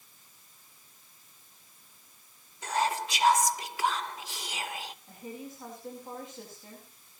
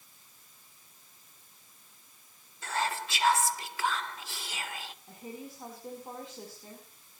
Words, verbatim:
You have just begun hearing. A hideous husband for her sister.